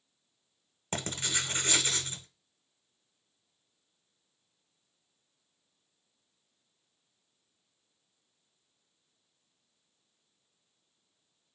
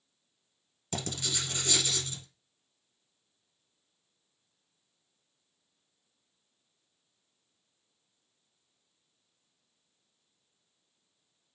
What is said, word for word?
(no speech)